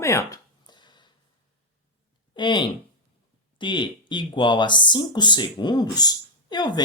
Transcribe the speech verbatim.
Em t igual a cinco segundos, eu venho